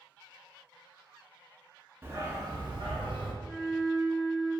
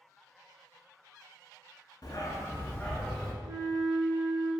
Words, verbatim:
(no speech)